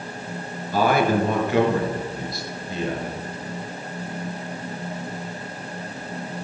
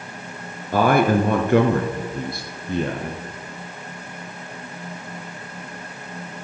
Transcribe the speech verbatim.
I am Montgomery, at least, he added.